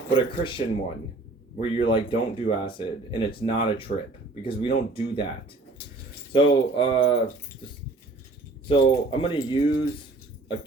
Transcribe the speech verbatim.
but a Christian one where you're like, don't do acid, and it's not a trip, because we don't do that. So, uh, so I'm going to use a